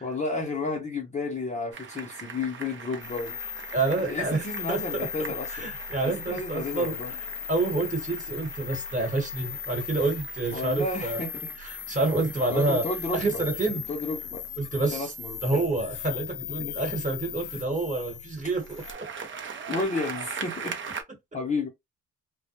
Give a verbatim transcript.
والله اخر واحد يجي في بالي في تشيلسي دي بين دروجبا. يعني لسه يعني سيزون هازارد اعتزل اصلا. يعني انت لسه سيزون هازارد اصلا اعتزل. اول ما قلت تشيلسي قلت بس ده قفشني، بعد كده قلت مش عارف والله مش عارف قلت بعدها كنت قلت اخر دروجبا، سنتين كنت قلت دروجبا قلت عشان بس اسمر ده وكده. هو. لقيتك بتقول اخر سنتين قلت ده هو مفيش غيره. ويليامز حبيبي.